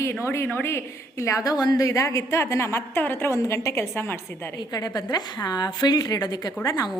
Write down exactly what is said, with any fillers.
ನೋಡಿ ನೋಡಿ ಇಲ್ಲಿ ಯಾವುದೋ ಒಂದು ಇದಾಗಿತ್ತು, ಅದನ್ನು ಮತ್ತೆ ಅವ್ರ ಹತ್ರ ಒಂದು ಗಂಟೆ ಕೆಲಸ ಮಾಡಿಸಿದ್ದಾರೆ. ಈ ಕಡೆ ಬಂದರೆ ಫಿಲ್ಟ್ರ್ ಇಡೋದಕ್ಕೆ ಕೂಡ ನಾವು